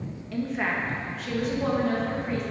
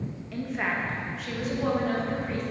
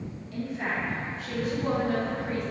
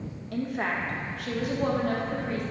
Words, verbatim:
In fact, she was a woman of caprice